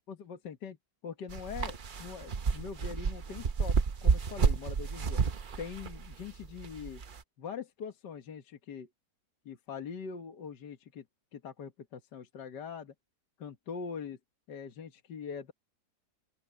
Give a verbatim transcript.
Você, você entende? Porque não é, não é, no meu ver ali não tem só, como eu falei, morador de rua. Tem gente de várias situações, gente que, que faliu, ou gente que, que tá com a reputação estragada, cantores, é, gente que é